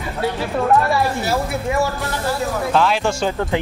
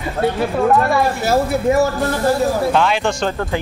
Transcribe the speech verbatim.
હા એ તો તો થઈ